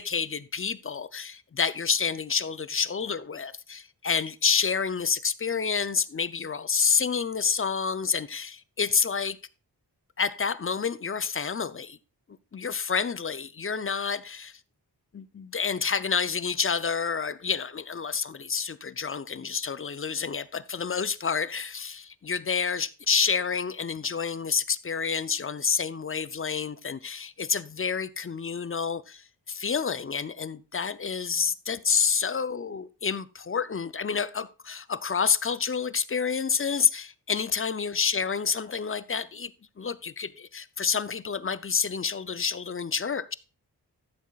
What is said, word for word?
dedicated people that you're standing shoulder to shoulder with and sharing this experience. Maybe you're all singing the songs, and it's like at that moment, you're a family. You're friendly. You're not antagonizing each other, or, you know, I mean, unless somebody's super drunk and just totally losing it. But for the most part, you're there sharing and enjoying this experience. You're on the same wavelength, and it's a very communal feeling. And, and that is, that's so important. I mean, a, a, across cultural experiences, anytime you're sharing something like that, e- look, you could, for some people, it might be sitting shoulder to shoulder in church.